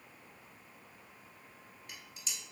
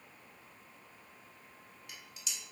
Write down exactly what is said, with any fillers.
(no speech)